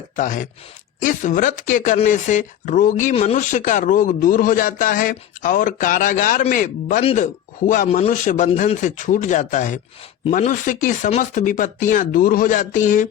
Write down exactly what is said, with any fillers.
सकता है। इस व्रत के करने से रोगी मनुष्य का रोग दूर हो जाता है और कारागार में बंद हुआ मनुष्य बंधन से छूट जाता है। मनुष्य की समस्त विपत्तियां दूर हो जाती हैं